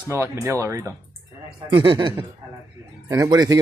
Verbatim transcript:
Smell like Manila either. And what do you think?